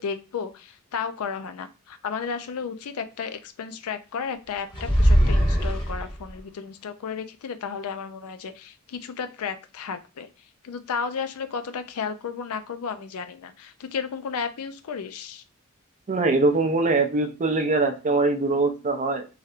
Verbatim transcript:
দেখব, তাও করা হয় না। আমাদের আসলে উচিত একটা এক্সপেন্স ট্র্যাক করার একটা অ্যাপ-ট্যাপ কিছু একটা ইনস্টল করা। ফোনের ভিতর ইনস্টল করে রেখে দিলে তাহলে আমার মনে হয় যে কিছুটা ট্র্যাক থাকবে। কিন্তু তাও যে আসলে কতটা খেয়াল করব না করব আমি জানি না। তুই কি এরকম কোনো অ্যাপ ইউজ করিস? না, এরকম কোনো অ্যাপ ইউজ করলে কি আর আজকে আমার এই দুরবস্থা হয়?